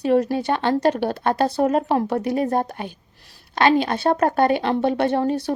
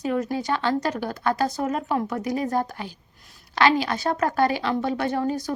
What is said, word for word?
योजनेच्या अंतर्गत आता सोलर पंप दिले जात आहेत आणि अशा प्रकारे अंमलबजावणी सुरू